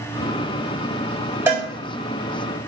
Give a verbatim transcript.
(no speech)